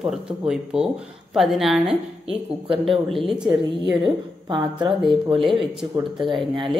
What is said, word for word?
പുറത്ത് പോയി പോവും. അപ്പം അതിനാണ് ഈ കുക്കറിൻ്റെ ഉള്ളിൽ ചെറിയൊരു പാത്രം അതേപോലെ വെച്ച് കൊടുത്തു കഴിഞ്ഞാൽ